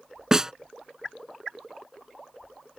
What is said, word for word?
(no speech)